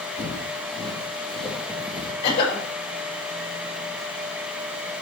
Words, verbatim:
(no speech)